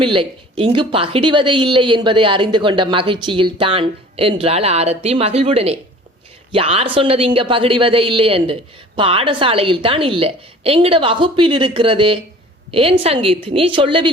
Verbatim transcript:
இல்லை, இங்கு பகிடிவதே இல்லை என்பதை அறிந்து கொண்ட மகிழ்ச்சியில் தான் என்றாள் ஆரத்தி மகிழ்வுடனே. யார் சொன்னது இங்க பகிடிவதே இல்லை என்று? பாடசாலையில் தான் இல்லை, எங்கட வகுப்பில் இருக்கிறதே. ஏன் சங்கீத், நீ சொல்லவில்லை?